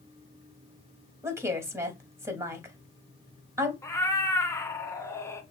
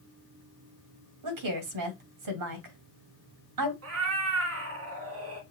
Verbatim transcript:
"Look here, Smith," said Mike. I...